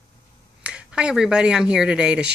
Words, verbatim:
Hi everybody, I'm here today to